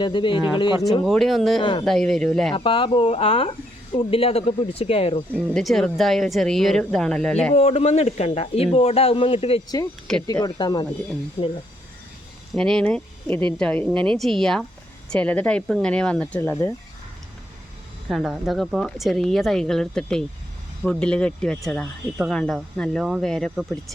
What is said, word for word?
കുറച്ചും കൂടി ഒന്ന് ഇതായി വരൂല്ലേ. അപ്പൊ ആ വുഡിൽ അതൊക്കെ പിടിച്ച് കയറും. ഇത് ചെറുതായോ ചെറിയൊരു ഇതാണല്ലോ അല്ലെ. ബോർഡുമൊന്നും എടുക്കണ്ട, ഈ ബോർഡ് ആവുമ്പോ ഇങ്ങോട്ട് വെച്ച് കെട്ടി കൊടുത്താൽ മതി. ഇങ്ങനെയാണ് ഇതിൻ്റെ, ഇങ്ങനെയും ചെയ്യാം. ചിലത് ടൈപ്പ് ഇങ്ങനെ വന്നിട്ടുള്ളത് കണ്ടോ. ഇതൊക്കെ ഇപ്പോൾ ചെറിയ തൈകൾ എടുത്തിട്ടേ വുഡിൽ കെട്ടി വെച്ചതാ. ഇപ്പോൾ കണ്ടോ നല്ലോണം വേരൊക്കെ പിടിച്ച്